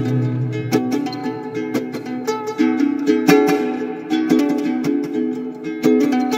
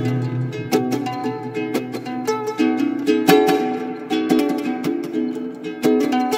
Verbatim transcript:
(no speech)